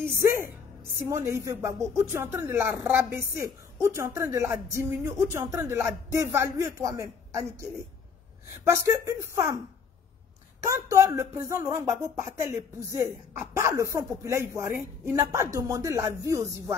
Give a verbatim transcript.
Simone Yves Gbagbo, où tu es en train de la rabaisser, où tu es en train de la diminuer, où tu es en train de la dévaluer toi-même, Anikele. Parce qu'une femme, quand toi, le président Laurent Gbagbo partait l'épouser, à part le Front populaire ivoirien, il n'a pas demandé la vie aux Ivoiriens.